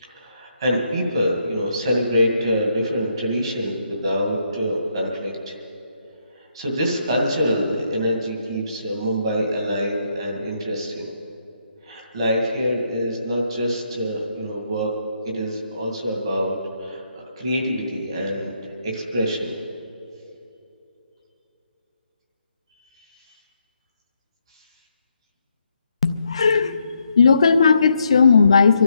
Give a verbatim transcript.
and people, you know, celebrate uh, different traditions without uh, conflict. So this cultural energy keeps uh, Mumbai alive and interesting. Life here is not just uh, you know work; it is also about uh, creativity and expression. Local markets show Mumbai's